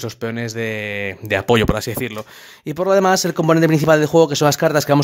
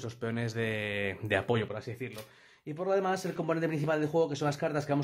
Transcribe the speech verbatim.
esos peones de, de apoyo, por así decirlo. Y por lo demás, el componente principal del juego, que son las cartas que vamos